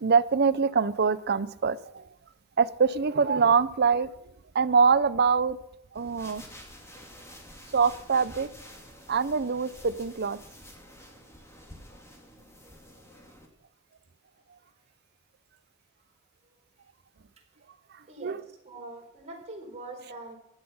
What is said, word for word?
Definitely, comfort comes first, especially for the long flight. I'm all about uh, soft fabrics and the loose fitting cloths. Yes, uh, nothing worse than